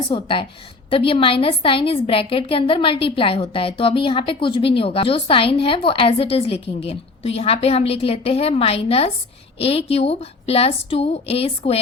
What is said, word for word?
होता है तब ये माइनस साइन इस ब्रैकेट के अंदर मल्टीप्लाई होता है, तो अभी यहाँ पे कुछ भी नहीं होगा, जो साइन है वो एज इट इज लिखेंगे। तो यहाँ पे हम लिख लेते हैं माइनस ए क्यूब प्लस टू ए स्क्वायर